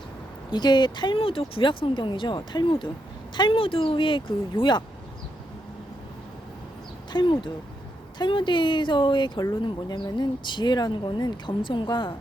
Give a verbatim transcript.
이게 탈무드 구약 성경이죠. 탈무드. 탈무드의 그 요약. 탈무드. 탈무드에서의 결론은 뭐냐면은 지혜라는 거는 겸손과